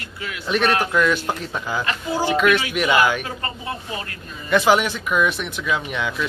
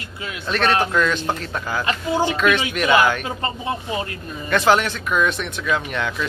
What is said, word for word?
Halika dito, Curse. Pakita ka. At puro si Curse Viray. Pero pag mukhang foreigner. Guys, follow niyo si Curse sa Instagram niya. Curse